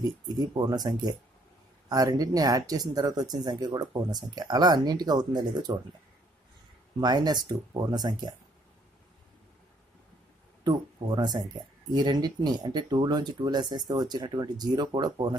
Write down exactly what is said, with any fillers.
ఇది ఇది పూర్ణ సంఖ్య. ఆ రెండింటిని యాడ్ చేసిన తర్వాత వచ్చిన సంఖ్య కూడా పూర్ణ సంఖ్య. అలా అన్నింటికి అవుతుందో లేదో చూడండి. మైనస్ టూ పూర్ణ సంఖ్య, టూ పూర్ణ సంఖ్య. ఈ రెండింటిని అంటే టూలోంచి టూ లెస్ వేస్తే వచ్చినటువంటి జీరో కూడా పూర్ణ